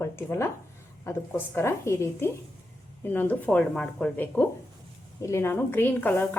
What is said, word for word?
ಕೊಳ್ತೀವಲ್ಲ ಅದಕ್ಕೋಸ್ಕರ ಈ ರೀತಿ ಇನ್ನೊಂದು ಫೋಲ್ಡ್ ಮಾಡ್ಕೊಳ್ಬೇಕು. ಇಲ್ಲಿ ನಾನು ಗ್ರೀನ್ ಕಲರ್